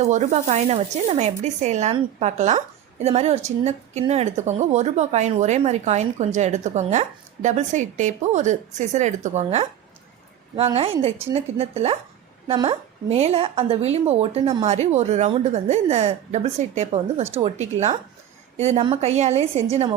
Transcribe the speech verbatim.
ஒரு ரூபாய் காயினை வச்சு நம்ம எப்படி செய்யலான்னு பார்க்கலாம். இந்த மாதிரி ஒரு சின்ன கிண்ணம் எடுத்துக்கோங்க. ஒரு ரூபாய் காயின் ஒரே மாதிரி காயின் கொஞ்சம் எடுத்துக்கோங்க. டபுள் சைட் டேப்பு ஒரு சிசர் எடுத்துக்கோங்க. வாங்க இந்த சின்ன கிண்ணத்தில் நம்ம மேலே அந்த விளிம்பை ஒட்டுன மாதிரி ஒரு ரவுண்டு வந்து இந்த டபுள் சைட் டேப்பை வந்து ஃபஸ்ட்டு ஒட்டிக்கலாம். இது நம்ம கையாலே செஞ்சு நம்ம